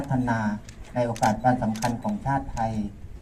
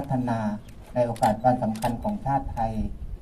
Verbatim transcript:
พัฒนาในโอกาสวันสำคัญของชาติไทย